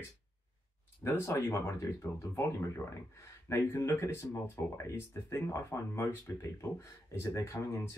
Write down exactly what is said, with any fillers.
The other side you might want to do is build the volume of your running. Now you can look at this in multiple ways. The thing that I find most with people is that they're coming into